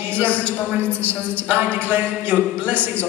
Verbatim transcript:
Я хочу помолиться сейчас за тебя. I declare your blessings